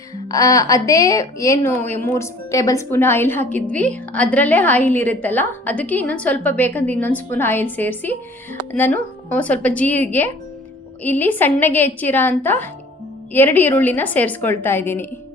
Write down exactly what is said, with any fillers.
ಅದೇ ಏನು ಮೂರು ಟೇಬಲ್ ಸ್ಪೂನ್ ಆಯಿಲ್ ಹಾಕಿದ್ವಿ ಅದರಲ್ಲೇ ಆಯಿಲ್ ಇರುತ್ತಲ್ಲ, ಅದಕ್ಕೆ ಇನ್ನೊಂದು ಸ್ವಲ್ಪ ಬೇಕಂದ್ರೆ ಇನ್ನೊಂದು ಸ್ಪೂನ್ ಆಯಿಲ್ ಸೇರಿಸಿ ನಾನು ಸ್ವಲ್ಪ ಜೀರಿಗೆ, ಇಲ್ಲಿ ಸಣ್ಣಗೆ ಹೆಚ್ಚಿರೋ ಅಂಥ ಎರಡು ಈರುಳ್ಳಿನ ಸೇರಿಸ್ಕೊಳ್ತಾ ಇದ್ದೀನಿ.